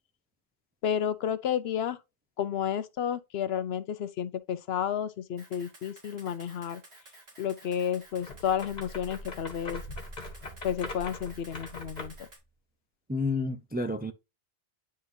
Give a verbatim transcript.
Pero creo que hay días como estos que realmente se siente pesado, se siente difícil manejar lo que es, pues, todas las emociones que tal vez, pues, se puedan sentir en ese momento. Mm, claro, claro.